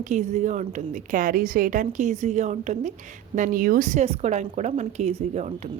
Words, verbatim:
ఈజీగా ఉంటుంది, క్యారీ చేయడానికి ఈజీగా ఉంటుంది, దాన్ని యూస్ చేసుకోవడానికి కూడా మనకి ఈజీగా ఉంటుంది.